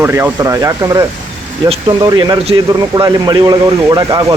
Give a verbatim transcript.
ನೋಡ್ರಿ ಯಾವ ಥರ. ಯಾಕಂದ್ರೆ ಎಷ್ಟೊಂದವ್ರು ಎನರ್ಜಿ ಇದ್ರೂ ಕೂಡ ಅಲ್ಲಿ ಮಳೆ ಒಳಗೆ ಅವ್ರಿಗೆ ಓಡಕ್ಕೆ ಆಗೋಲ್ಲ.